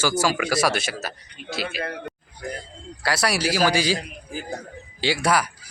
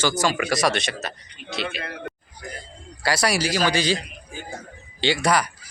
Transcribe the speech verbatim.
संपर्क साधू शकता. ठीक आहे. काय सांगितली किंमत त्याची? एक दहा.